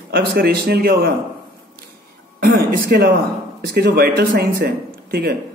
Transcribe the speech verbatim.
अब इसका रेशनल क्या होगा, इसके अलावा इसके जो वाइटल साइंस है, ठीक है,